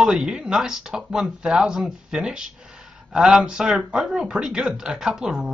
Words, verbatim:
you. Nice top one thousand finish. Um, so overall pretty good. A couple of